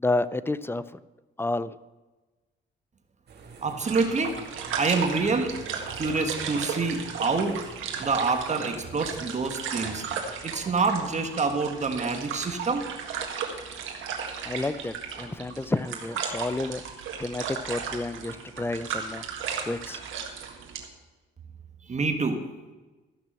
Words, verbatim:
the ethics of all. Absolutely. I am real curious to see how the author explores those themes. It's not just about the magic system. I like that when fantasy has a solid thematic core beyond just dragons and uh, quests. Me too.